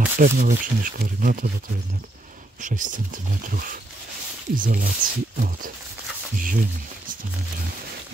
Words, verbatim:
Na pewno lepsze niż Korymato, bo to jednak sześć centymetrów izolacji od ziemi. Więc to będzie